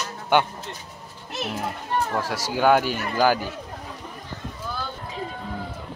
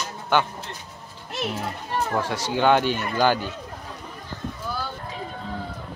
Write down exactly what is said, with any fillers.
Toh. Hmm, proses gladi nih, gladi.